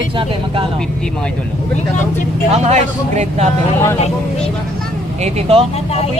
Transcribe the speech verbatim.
Grade natin, magkano? two fifty mga idol. Ang highest grade natin, ano? eighty to?